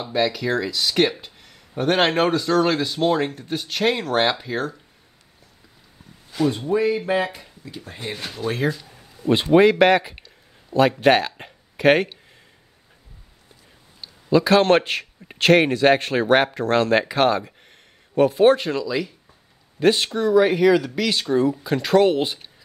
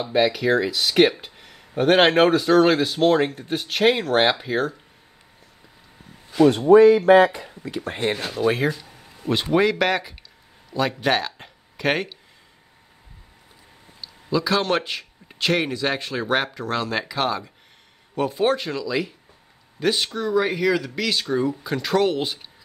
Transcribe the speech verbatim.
back here, it skipped. And then I noticed early this morning that this chain wrap here was way back, let me get my hand out of the way here, was way back like that, okay? Look how much chain is actually wrapped around that cog. Well, fortunately, this screw right here, the B screw, controls